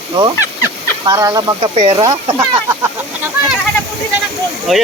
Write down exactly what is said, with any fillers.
Oh? Para lang magkapera. Nakahanap po sila ng gold.